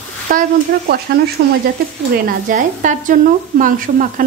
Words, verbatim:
তাই বন্ধুরা কষানোর সময় যাতে পুড়ে না যায় তার জন্য মাংস মাখানো